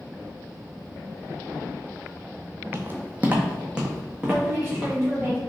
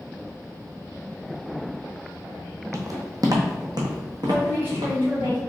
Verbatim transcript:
Please turn to a big